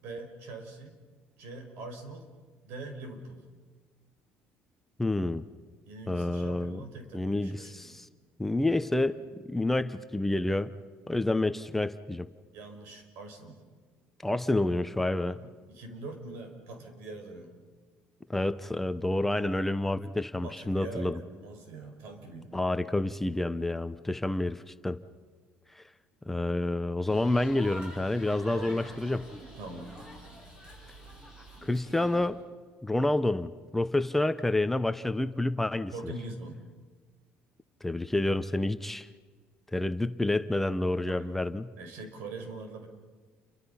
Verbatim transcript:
B. Chelsea, C. Arsenal, D. Liverpool. Hmm. Yeni bir ilgisi şampiyon olan tek takım Yeni ilgisi. Niyeyse United gibi geliyor. O yüzden Manchester United diyeceğim. Yanlış. Arsenal. Arsenal oluyormuş, vay be. iki bin dört mü ne? Patrick Vieira dönemi. Evet, e, doğru, aynen öyle bir muhabbet yaşanmış. Patrick Şimdi Vieira'ydı. hatırladım. Nasıl ya? Tank gibiydi. Harika bir C D M'di ya. Muhteşem bir herif cidden. Ee, O zaman ben geliyorum bir tane. Biraz daha zorlaştıracağım. Tamam. Cristiano Ronaldo'nun profesyonel kariyerine başladığı kulüp Sporting hangisidir? Lisbon. Tebrik ediyorum seni, hiç tereddüt bile etmeden doğru cevap verdin. E şey Quaresma'larda